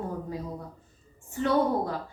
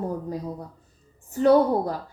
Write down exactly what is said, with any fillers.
Mode में होगा, slow होगा।